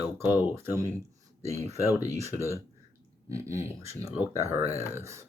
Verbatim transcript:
so cold, feel me? Then you felt it, you should have, mm-mm, shouldn't have looked at her ass.